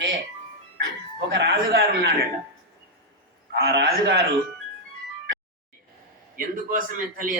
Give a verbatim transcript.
ఒక రాజుగారు ఉన్నాడట. ఆ రాజుగారు ఎందుకోసం ఎత్తలేదు